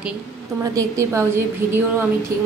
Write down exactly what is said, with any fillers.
তোমরা দেখতেই পাও যে ভিডিও আমি ঠিক